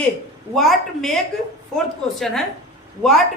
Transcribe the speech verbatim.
what make fourth question है what